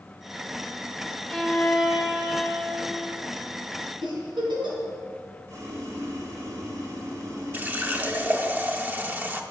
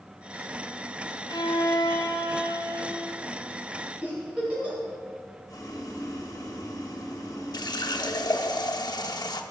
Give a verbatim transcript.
(no speech)